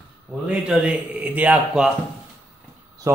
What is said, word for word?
un litro di, di acqua